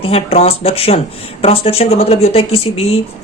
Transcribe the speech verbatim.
हैं transduction. Transduction का मतलब ये होता है किसी भी